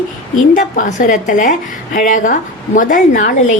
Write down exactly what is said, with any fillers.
இந்த பாசுரத்துல அழகா முதல் நாலுல